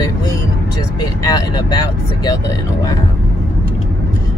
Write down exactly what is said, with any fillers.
We ain't just been out and about together in a while.